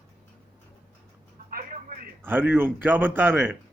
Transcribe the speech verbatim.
हरिओम, क्या बता रहे हैं?